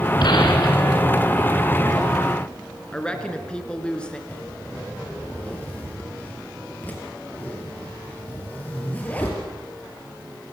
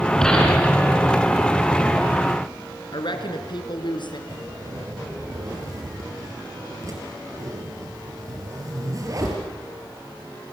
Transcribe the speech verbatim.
I reckon if people lose things.